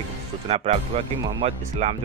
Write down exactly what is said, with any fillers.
सूचना प्राप्त हुआ कि मोहम्मद इस्लाम